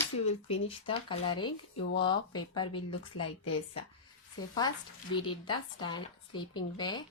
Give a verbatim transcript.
Next we will finish the coloring. Your paper will look like this. So first we did the stand sleeping way.